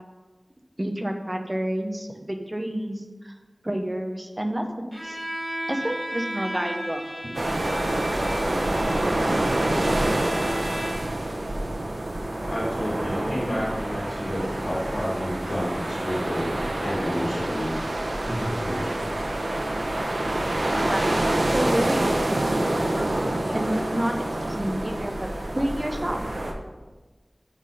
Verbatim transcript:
You track patterns, victories, prayers, and lessons. It's like a personal guidebook. Absolutely. Looking back, you can see how far we've come spiritually and emotionally. Exactly. So really helps to see forward. And not excusing behavior, but freeing yourself.